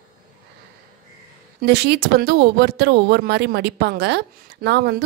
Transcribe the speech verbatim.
இந்த ஷீட்ஸ் வந்து ஒவ்வொருத்தர் ஒவ்வொரு மாதிரி மடிப்பாங்க. நான் வந்து